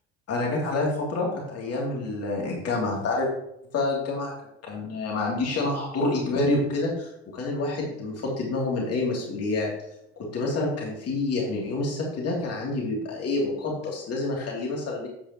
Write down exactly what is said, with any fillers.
انا جت عليا فتره كانت ايام ال- الجامعه، انت عارف بقى الجامعه كان ما عنديش انا حضور اجباري وكده، وكان الواحد مفضي دماغه من اي مسؤوليات. كنت مثلا كان في يعني يوم السبت ده كان عندي بيبقى ايه مقدس، لازم اخليه مثلا